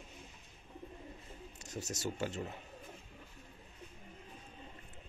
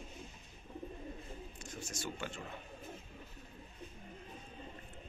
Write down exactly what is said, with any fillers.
सबसे सुपर जोड़ा।